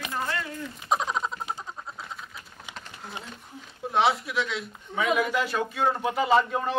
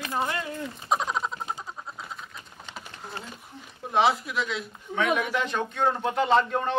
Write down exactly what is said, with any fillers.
ਲਾਸ਼ ਕਿੱਥੇ ਗਈ? ਮੈਨੂੰ ਲੱਗਦਾ ਸ਼ੌਕੀ ਹੋਰਾਂ ਨੂੰ ਪਤਾ ਲੱਗ ਗਿਆ ਹੋਣਾ।